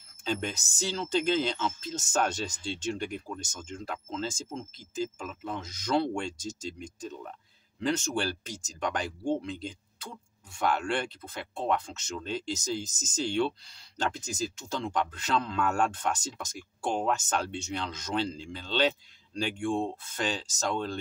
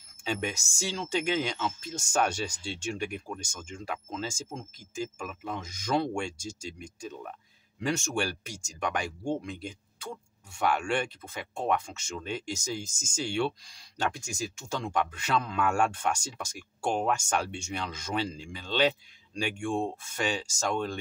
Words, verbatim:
Eh ben, si nous te gagnons en pile sagesse de Dieu, nous te gagnons connaissance de Dieu, nous t'ap connaître, c'est pour nous quitter plante là, Jean ou Dieu te mette là. Même si elle petit, pas bay gros, mais il y a toute valeur qui peut faire corps à fonctionner. Et c'est si c'est yo, n'a petit c'est tout le temps nous pas jamais malade facile parce que corps ça a besoin de joindre. Mais là, nèg yo fait ça